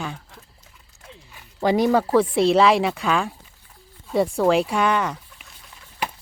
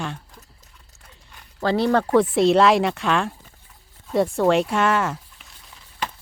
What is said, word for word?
วันนี้มาขุดสี่ไร่นะคะเผือกสวยค่ะ